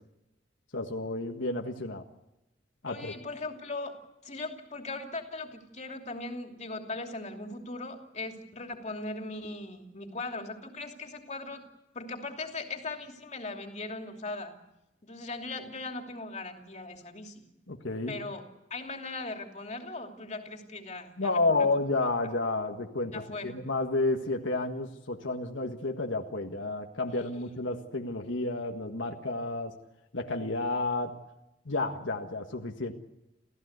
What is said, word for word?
O sea, soy bien aficionado a Oye, y todo. por ejemplo, si yo, porque ahorita lo que quiero también, digo, tal vez en algún futuro, es reponer mi, mi cuadro. O sea, ¿tú crees que ese cuadro, porque aparte ese- esa bici me la vendieron usada, entonces ya, yo, ya, yo ya no tengo garantía de esa bici, Ok. pero ¿hay manera de reponerlo o tú ya crees que ya, ya mejor me No, compro ya, otra? ya, de cuenta, Ya si tienes fue. más de siete años, ocho años en una bicicleta, ya fue, ya cambiaron mucho las tecnologías, las marcas, la calidad, ya, ya, ya, suficiente.